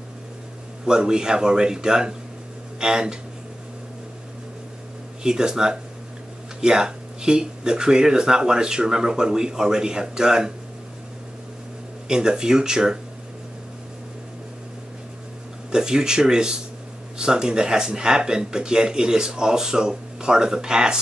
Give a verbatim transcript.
what we have already done, and he does not, yeah, he, the Creator does not want us to remember what we already have done in the future. The future is something that hasn't happened, but yet it is also part of the past.